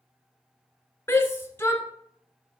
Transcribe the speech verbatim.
Mister